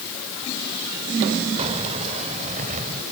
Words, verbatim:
(no speech)